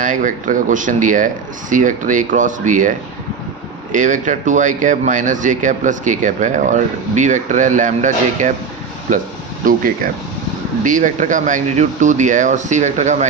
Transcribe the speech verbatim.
एक वेक्टर का क्वेश्चन दिया है, C vector A cross B है, ए vector to I cap minus J cap plus के कैप है और बी वेक्टर है लैम्डा जे कैप प्लस टू के कैप। डी वेक्टर का मैग्नीट्यूड टू दिया है और सी वेक्टर का